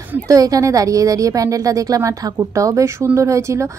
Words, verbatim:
তো এখানে দাঁড়িয়ে দাঁড়িয়ে প্যান্ডেলটা দেখলাম, আর ঠাকুরটাও বেশ সুন্দর হয়েছিল।